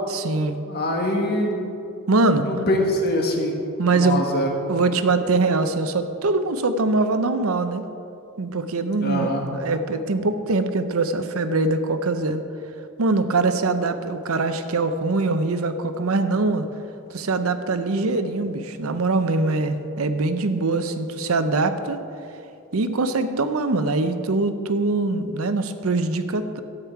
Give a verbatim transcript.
Sim. Aí eu Mano, pensei assim, mas um eu, a eu zero. vou te bater real, assim, eu só, todo mundo só tomava normal, né? Porque não, é, Ah, tem pouco tempo que eu trouxe a febre aí da Coca Zero. Mano, o cara se adapta, o cara acha que é o ruim, horrível, a Coca, mas não, mano. Tu se adapta ligeirinho, bicho. Na moral mesmo, é, é bem de boa, assim, tu se adapta e consegue tomar, mano. Aí tu, tu, né, não se prejudica